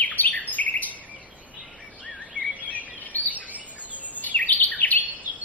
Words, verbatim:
(no speech)